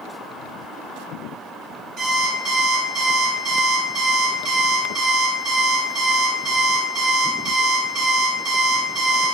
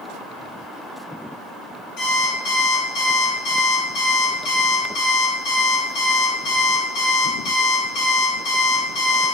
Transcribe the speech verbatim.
(no speech)